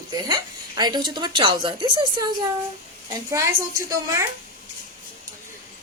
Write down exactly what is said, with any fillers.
হ্যাঁ। আর এটা হচ্ছে তোমার trouser, this is trouser and price হচ্ছে তোমার